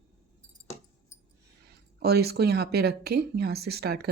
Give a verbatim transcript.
और इसको यहाँ पे रख के यहाँ से स्टार्ट कर